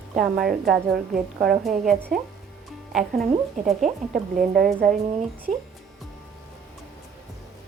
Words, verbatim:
তা আমার গাজর গ্রেট করা হয়ে গেছে। এখন আমি এটাকে একটা ব্লেন্ডারের জারে নিয়ে নিচ্ছি।